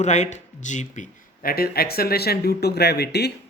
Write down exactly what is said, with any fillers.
write G P, that is acceleration due to gravity